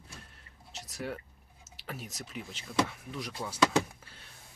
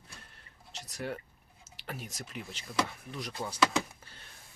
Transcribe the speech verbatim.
Чи це... А ні, це плівочка, да. Дуже класно.